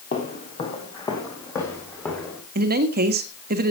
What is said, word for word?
And in any case, if it is